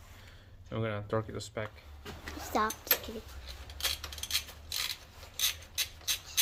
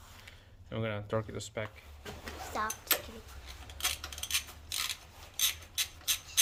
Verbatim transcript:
I'm gonna torque it to spec. Stop. Just kidding.